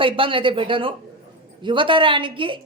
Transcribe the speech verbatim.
ఇబ్బందులు అయితే పెట్టను. యువతరానికి